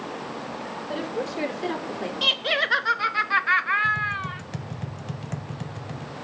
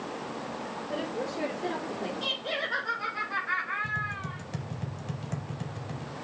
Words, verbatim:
But of course you're to sit off the plate.